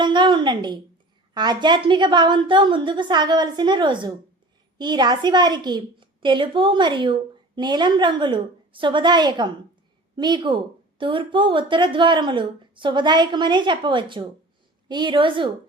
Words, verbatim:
ఉండండి. ఆధ్యాత్మిక భావంతో ముందుకు సాగవలసిన రోజు. ఈ రాశి వారికి తెలుపు మరియు నీలం రంగులు శుభదాయకం. మీకు తూర్పు ఉత్తర ద్వారములు శుభదాయకమనే చెప్పవచ్చు. ఈరోజు